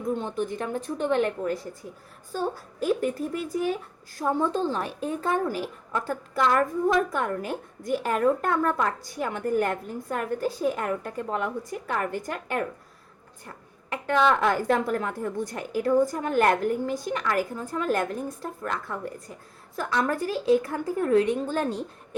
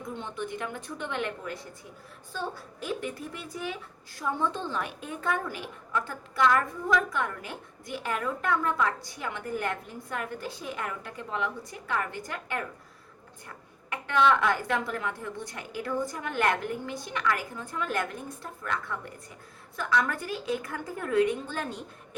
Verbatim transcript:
মতো, যেটা আমরা ছোটোবেলায় পড়ে এসেছি। সো এই পৃথিবী যে সমতল নয় এই কারণে, অর্থাৎ কার্ভ হওয়ার কারণে যে অ্যারোটা আমরা পাচ্ছি আমাদের লেভেলিং সার্ভেতে, সেই অ্যারোটাকে বলা হচ্ছে কার্ভেচার অ্যারো। আচ্ছা, একটা এক্সাম্পলের মাধ্যমে বুঝাই। এটা হচ্ছে আমার লেভেলিং মেশিন আর এখানে হচ্ছে আমার লেভেলিং স্টাফ রাখা হয়েছে। সো আমরা যদি এখান থেকে রিডিংগুলো নিই,